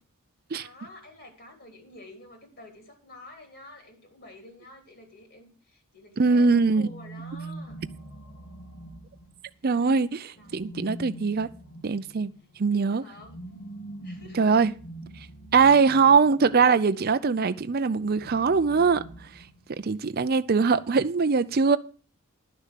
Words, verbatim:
Có, ấy là có từ giản dị nhưng mà cái từ chị sắp nói đây nhá, là em chuẩn bị đi nhá, chị là chị em chị là chị thấy em sắp Ừm, thua rồi đó. rồi, Rồi, chị chị nói từ gì coi để em xem, em chị hối nhớ. hận. Trời ơi, ê không, thực ra là giờ chị nói từ này chị mới là một người khó luôn á. Vậy thì chị đã nghe từ hợp hĩnh bây giờ chưa?